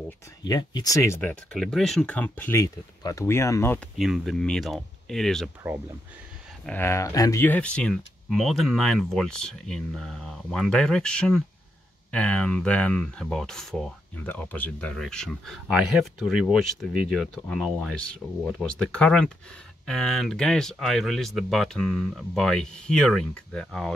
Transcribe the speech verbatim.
Yeah, it says that calibration completed, but we are not in the middle. It is a problem. Uh, and you have seen more than nine volts in uh, one direction and then about four in the opposite direction. I have to rewatch the video to analyze what was the current. And guys, I released the button by hearing the out